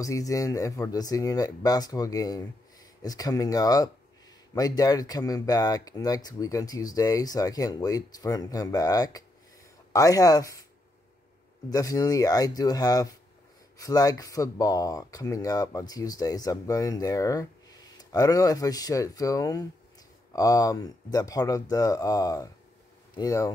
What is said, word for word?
season and for the senior night basketball game is coming up. My dad is coming back next week on Tuesday, so I can't wait for him to come back. I have, definitely, I do have flag football coming up on Tuesday, so I'm going there. I don't know if I should film um, that part of the, uh, you know,